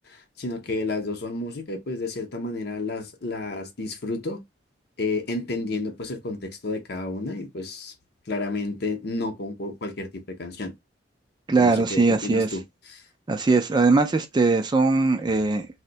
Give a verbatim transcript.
sino que las dos son música y pues de cierta manera las, las disfruto eh, entendiendo pues el contexto de cada una y pues claramente no pongo cualquier tipo de canción. No sé Claro, qué, sí, qué así opinas es. tú. Así es. Además, este, son, eh,